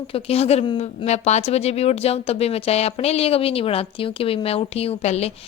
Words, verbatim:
क्योंकि अगर मैं पाँच बजे भी उठ जाऊँ तब भी मैं चाय अपने लिए कभी नहीं बनाती हूँ कि भाई मैं उठी हूँ पहले